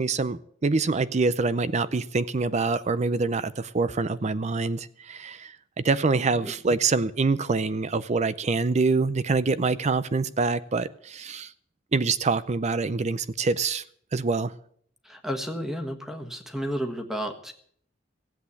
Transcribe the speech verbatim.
me some maybe some ideas that I might not be thinking about, or maybe they're not at the forefront of my mind. I definitely have like some inkling of what I can do to kind of get my confidence back, but maybe just talking about it and getting some tips as well. Absolutely, yeah, no problem. So tell me a little bit about